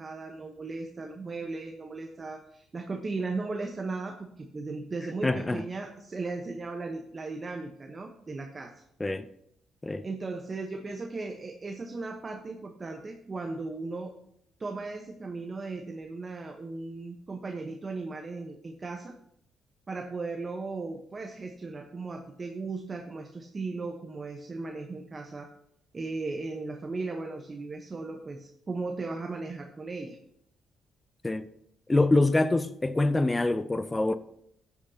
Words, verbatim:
no molesta los muebles, no molesta las cortinas, no molesta nada, porque desde, desde muy pequeña se le ha enseñado la, la dinámica, ¿no? De la casa. Sí, sí. Entonces yo pienso que esa es una parte importante cuando uno toma ese camino de tener una, un compañerito animal en, en casa, para poderlo pues gestionar como a ti te gusta, como es tu estilo, como es el manejo en casa, eh, en la familia. Bueno, si vives solo, pues cómo te vas a manejar con ella. Sí. Lo, los gatos, eh, cuéntame algo, por favor.